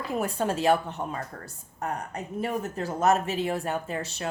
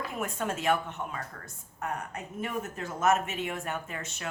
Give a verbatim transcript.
Working with some of the alcohol markers, uh, I know that there's a lot of videos out there showing